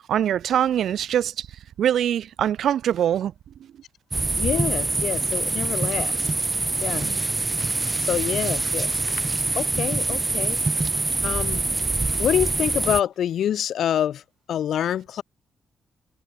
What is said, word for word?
on your tongue, and it's just really uncomfortable. Yes, yes. So it never lasts. Yes. So yes, yes. Okay, okay. Um, what do you think about the use of alarm clocks?